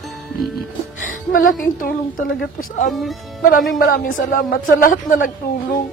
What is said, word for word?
Malaking tulong talaga to sa amin. Maraming maraming salamat sa lahat na nagtulong.